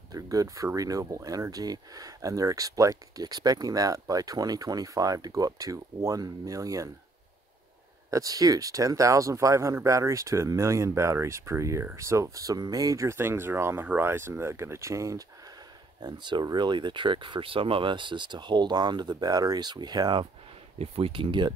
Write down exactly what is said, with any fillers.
They're good for renewable energy, and they're expect, expecting that by twenty twenty-five to go up to one million. That's huge. ten thousand five hundred batteries to a million batteries per year. So some major things are on the horizon that are going to change. And so really the trick for some of us is to hold on to the batteries we have. If we can get